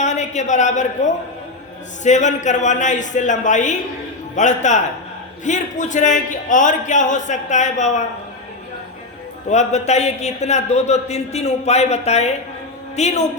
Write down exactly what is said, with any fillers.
आने के बराबर को सेवन करवाना, इससे लंबाई बढ़ता है। फिर पूछ रहे हैं कि और क्या हो सकता है बाबा, तो आप बताइए कि इतना दो दो तीन तीन उपाय बताए। तीन उपाय